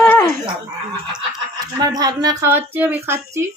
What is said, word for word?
আমার ভাগনা খাওয়াচ্ছে, আমি খাচ্ছি।